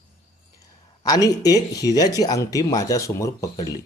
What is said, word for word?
आणि एक हिऱ्याची अंगठी माझ्यासमोर पकडली.